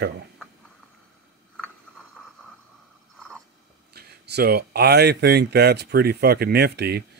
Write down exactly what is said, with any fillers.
go. So I think that's pretty fucking nifty.